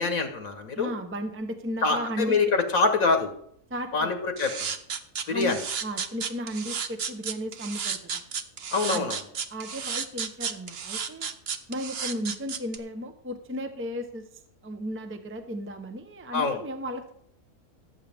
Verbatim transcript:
బిర్యానీ అంటున్నారా మీరు? ఆ! బన్ అంటే చా చిన్నగా అంటే హండీ మీరిక్కడ చాట్ గాదు. చాట్ కాదు. పానీపూరి టైపా? హండ్ బిర్యానీ. ఆ! చిన్న చిన్న హండీస్ పెట్టి బిర్యానీస్ అమ్ముతారు కదా! అది. అవునవును. అది వాళ్ళు పిలిచారనమాట. అయితే మేమిక్కడ నుంచొని తినలేము. కూర్చునే ప్లేసెస్ ఉన్న దగ్గర తిందామని అంటే అవును. మేము వాళ్ళకి